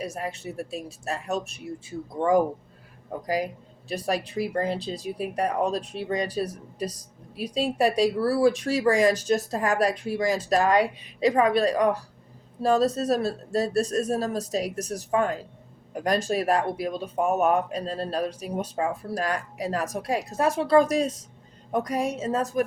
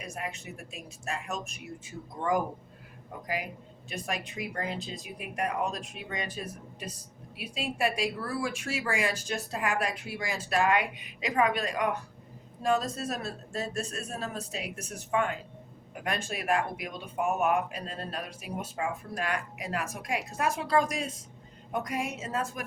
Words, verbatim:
is actually the thing that helps you to grow, okay? Just like tree branches, you think that all the tree branches, just, you think that they grew a tree branch just to have that tree branch die? They probably like, oh, no, this isn't, this isn't a mistake, this is fine. Eventually that will be able to fall off, and then another thing will sprout from that, and that's okay, because that's what growth is, okay? And that's what